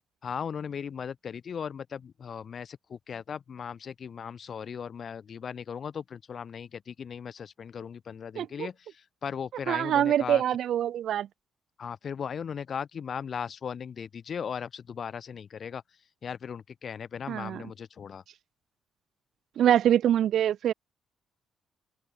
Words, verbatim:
हाँ, उन्होंने मेरी मदद करी थी और मतलब अ, मैं ऐसे खूब कहता मैम से कि मैम सॉरी और मैं अगली बार नहीं करूँगा, तो प्रिंसिपल मैम नहीं कहती कि नहीं मैं सस्पेंड करूँगी पंद्रह दिन के लिए। पर वो फिर आई हाँ, हाँ, उन्होंने मेरे को कहा कि याद है वो वाली बात। हाँ, फिर वो आई उन्होंने कहा कि मैम लास्ट वार्निंग दे दीजिए और अब से दोबारा से नहीं करेगा। यार फिर उनके कहने पे ना मैम ने हाँ, मुझे छोड़ा। वैसे भी तुम उनके